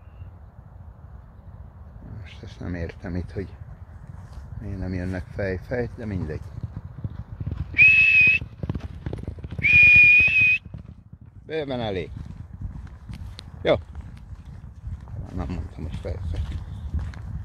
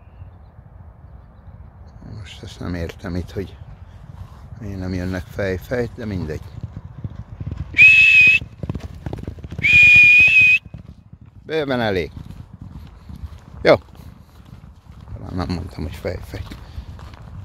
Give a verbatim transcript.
Most ezt nem értem itt, hogy miért nem jönnek fejfejt, de mindegy. Bőven elég. Jó. Nem mondtam, hogy fejfej.